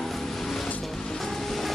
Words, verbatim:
(no speech)